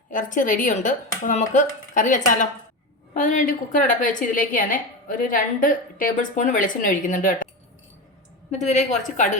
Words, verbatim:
ഇറച്ചി റെഡിയുണ്ട്. അപ്പോൾ നമുക്ക് കറി വെച്ചാലോ. അപ്പോൾ അതിനുവേണ്ടി കുക്കർ അടപ്പ് വെച്ച് ഇതിലേക്ക് ഞാൻ ഒരു രണ്ട് ടേബിൾ സ്പൂൺ വെളിച്ചെണ്ണ ഒഴിക്കുന്നുണ്ട് കേട്ടോ. എന്നിട്ട് ഇതിലേക്ക് കുറച്ച് കടുക്